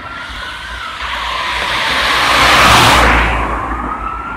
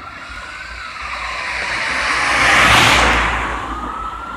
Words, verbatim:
(no speech)